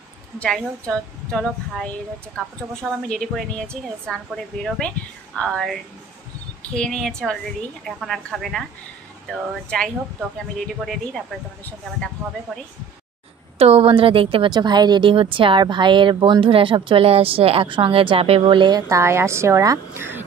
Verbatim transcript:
যাই হোক চলো ভাইয়ের হচ্ছে কাপড় চোপড় সব আমি রেডি করে নিয়েছি, স্নান করে বেরোবে আর খেয়ে নিয়েছে অলরেডি, এখন আর খাবে না। তো যাই হোক তোকে আমি রেডি করে দিই, তারপরে তোমাদের সঙ্গে আবার দেখা হবে পরে। তো বন্ধুরা দেখতে পাচ্ছ ভাই রেডি হচ্ছে আর ভাইয়ের বন্ধুরা সব চলে আসে একসঙ্গে যাবে বলে, তাই আসছে ওরা।